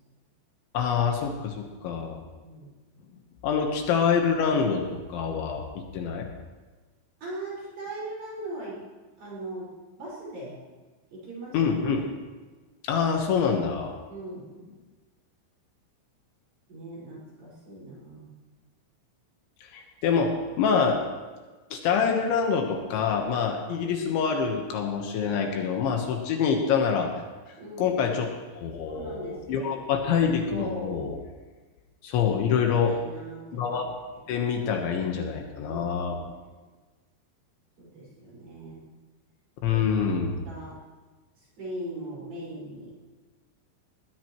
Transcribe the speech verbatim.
ああ、そっかそっか。あの、北アイルランドとかは行ってない？ああ、北アイルランドは、いあの、バスで行きまうんうしたね。ん。ああ、そうなんだ。うん。ね、懐かしいな。でも、まあ、北アイルランドとか、まあ、イギリスもあるかもしれないけど、まあ、そっちに行ったなら、今うん。回ちょっとそうなんでこう、ヨーロッすよ。パ大陸のそ方、そう、いろいろう、行きたいな。回ってみたらいいんじゃないかうん。な。そうですよね。うで、まん。た、スペインもメインに